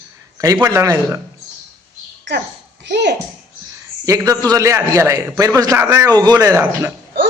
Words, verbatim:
काही पडला नाही तुझा. एकदा तुझा लय हात गेलाय पहिल्यापासून आता उगवलंय हातनं.